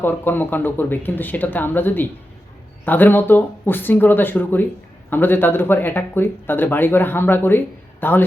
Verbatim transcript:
কর্মকাণ্ড করবে, কিন্তু সেটাতে আমরা যদি তাদের মতো উচ্ছৃঙ্খলতা শুরু করি, আমরা যদি তাদের উপর অ্যাটাক করি, তাদের বাড়িঘরে হামলা করি, তাহলে